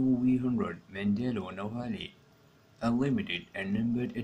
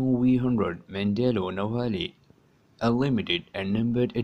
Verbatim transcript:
Movie one hundred Mandela Nawale, a limited and numbered